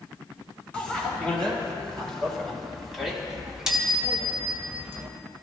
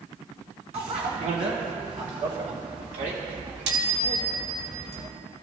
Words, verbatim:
You wanna do it? Go for it. Ready?